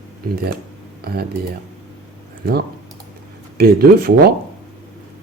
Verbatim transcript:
ندير هادي هنا بي دو فوا